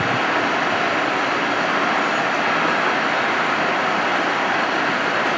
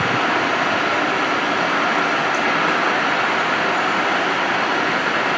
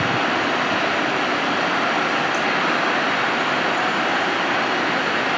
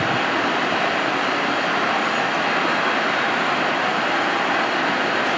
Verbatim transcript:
(no speech)